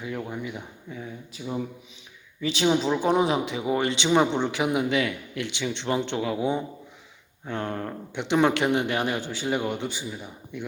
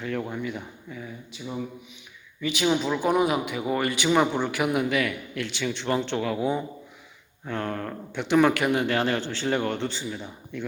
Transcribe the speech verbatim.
하려고 합니다. 예, 지금 이 층은 불을 꺼놓은 상태고 일 층만 불을 켰는데 일 층 주방 쪽하고 어, 벽등만 켰는데 안에가 좀 실내가 어둡습니다. 이거